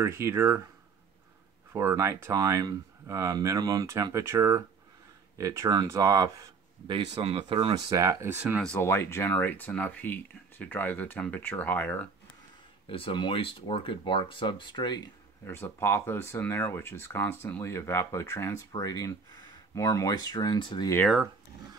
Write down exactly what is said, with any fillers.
heater for nighttime uh, minimum temperature. It turns off based on the thermostat as soon as the light generates enough heat to drive the temperature higher. It's a moist orchid bark substrate. There's a pothos in there which is constantly evapotranspirating more moisture into the air.